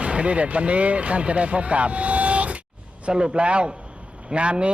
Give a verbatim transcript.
คดีเด็ดวันนี้ท่านจะได้พบกับสรุปแล้วงานนี้